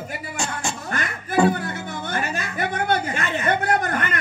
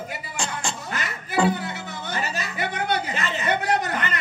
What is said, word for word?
என்ன வரானோ என்ன வராக பாவா அரங்க ஏ பரமாஜா யாரு ஏ பல பர